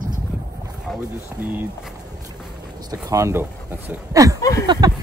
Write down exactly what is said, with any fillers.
I would just need just a condo. That's it.